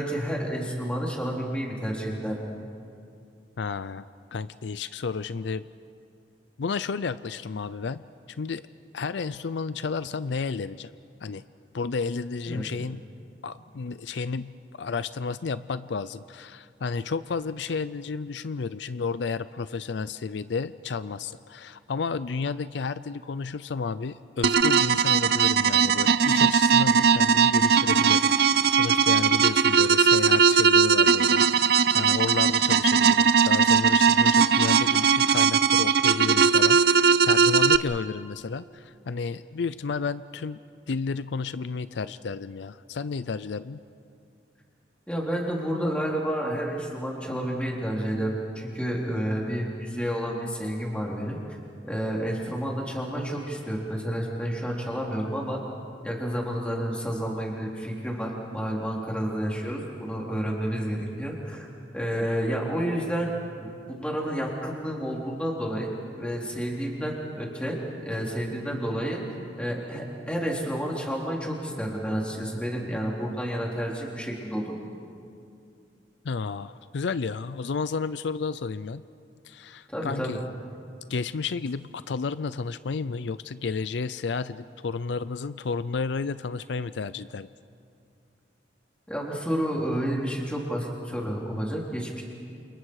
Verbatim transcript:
Sadece her enstrümanı çalabilmeyi mi tercih ederdin? Ha, kanki değişik soru. Şimdi buna şöyle yaklaşırım abi ben. Şimdi her enstrümanı çalarsam ne elde edeceğim? Hani burada elde edeceğim Evet. şeyin a- şeyini araştırmasını yapmak lazım. Hani çok fazla bir şey elde edeceğimi düşünmüyorum. Şimdi orada eğer profesyonel seviyede çalmazsam. Ama dünyadaki her dili konuşursam abi özgür bir insan olabilirim yani. Böyle iş açısından da kendimi geliştirebilirim. Sonuçta yani biliyorsun böyle seyahat şeyleri var böyle. Ha, oralarda çalışabilirim. Daha sonra işte sonuçta dünyadaki bütün kaynakları okuyabilirim falan. Tercümanlık yapabilirim mesela. Hani büyük ihtimal ben tüm dilleri konuşabilmeyi tercih ederdim ya. Sen neyi tercih ederdin? Ya ben de burada galiba her enstrümanı çalabilmeyi tercih ederdim. Çünkü e, bir müziğe olan bir sevgim var benim. E, enstrüman da çalmayı çok istiyorum. Mesela ben şu an çalamıyorum ama yakın zamanda zaten bir saz alma gibi bir fikrim var. Malum Ankara'da da yaşıyoruz. Bunu öğrenmemiz gerekiyor. E, Ya o yüzden bunlara da yatkınlığım olduğundan dolayı ve sevdiğimden öte, e, sevdiğimden dolayı e, he- her enstrümanı çalmayı çok isterdim ben açıkçası. Benim yani buradan yana tercihim bu şekilde olur. Aa, güzel ya. O zaman sana bir soru daha sorayım ben. Tabii tabii. Kanki, geçmişe gidip atalarınla tanışmayı mı yoksa geleceğe seyahat edip torunlarınızın torunlarıyla tanışmayı mı tercih ederdin? Ya bu soru e, benim için çok basit bir soru olacak. Geçmiş